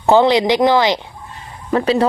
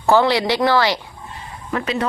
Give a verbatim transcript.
ของเล่นเด็กน้อยมันเป็น